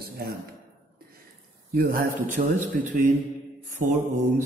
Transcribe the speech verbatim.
amp. You have to choose between four ohms